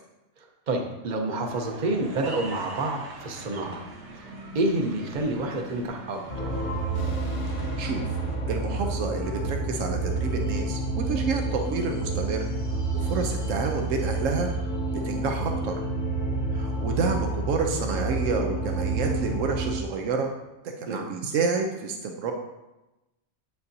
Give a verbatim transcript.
طيب لو محافظتين بدأوا مع بعض في الصناعة، إيه اللي يخلّي واحدة تنجح أكتر؟ شوف، المحافظة اللي بتركز على تدريب الناس وتشجيع التطوير المستمر وفرص التعاون بين أهلها بتنجح أكتر. ودعم كبار الصنايعية والجمعيات للورش الصغيرة ده كمان نعم. بيساعد في استمرار